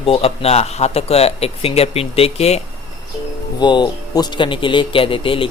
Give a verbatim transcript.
वो अपना हाथों का एक फिंगरप्रिंट दे के वो पोस्ट करने के लिए कह देते हैं।